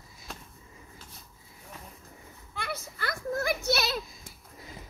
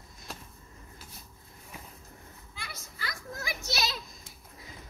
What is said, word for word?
Аж, аж ночі.